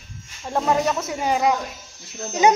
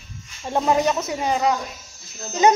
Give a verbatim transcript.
Alam Maria ko sinera. Ilan